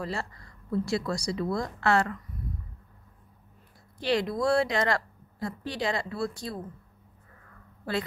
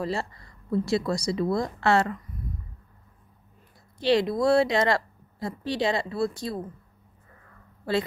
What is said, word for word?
tolak punca kuasa dua R. Okey, dua darab P darab dua Q. Oleh